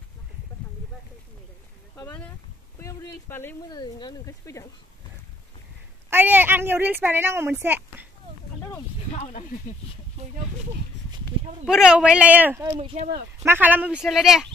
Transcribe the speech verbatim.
माखासेखौ थांग्रोबा टेनसन गैया माबानो बैयाव रिल्स बानाय मोजां नोंना नोंखौसो फैदों ओइ दे आंनियाव रिल्स बानायनांगौ मोनसे बोरो अबाय लायो मा खालामो बिसोरलाय दे